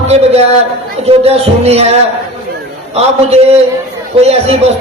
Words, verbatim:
के बगैर अयोध्या सुननी है। आप मुझे कोई ऐसी